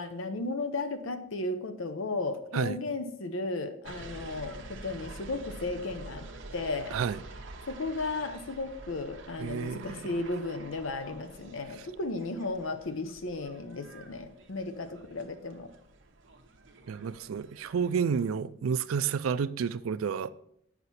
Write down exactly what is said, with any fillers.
何者であるかっていうことを表現する、はい、あのことにすごく制限があって、はい、そこがすごくあの難しい部分ではありますね。特に日本は厳しいんですよね、アメリカと比べても。いや、なんかその表現の難しさがあるっていうところでは